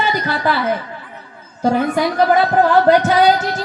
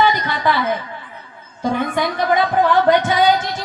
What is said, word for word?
दिखाता है। तो रहन सहन का बड़ा प्रभाव बैठा है।